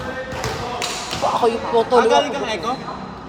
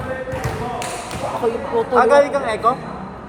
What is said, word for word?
Ako yung photo. Magaling kang Eko?